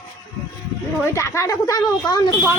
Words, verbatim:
ওই টাকাটা কোথায় পাবো? কারণ